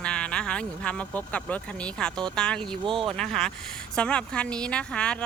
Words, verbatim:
นานะคะน้องหญิงพามาพบกับรถคันนี้ค่ะ Toyota Revo นะคะสำหรับคันนี้นะคะ